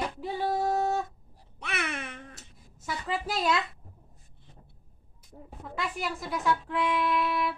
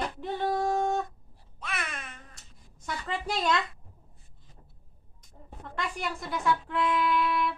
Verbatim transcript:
like dulu. Nah, subscribe-nya ya. Makasih yang sudah subscribe.